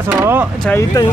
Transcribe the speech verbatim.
So, 자, 일단